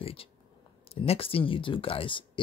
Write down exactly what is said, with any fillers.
page. The next thing you do, guys,